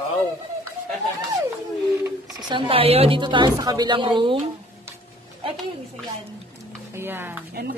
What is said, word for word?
Wow. So, saan tayo? Dito tayo sa kabilang room. Ito yung isa yan. Ayan.